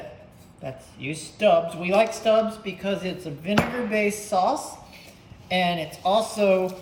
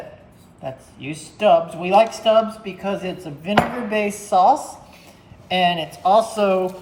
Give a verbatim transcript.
That's use Stubbs. We like Stubbs because it's a vinegar-based sauce, and it's also